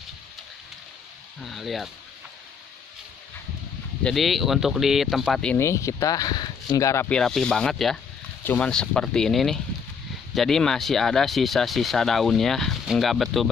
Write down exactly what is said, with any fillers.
Nah, lihat. Jadi untuk di tempat ini kita nggak rapi-rapi banget ya, cuman seperti ini nih. Jadi masih ada sisa-sisa daunnya, nggak betul